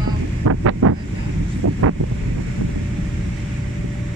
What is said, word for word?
(no speech)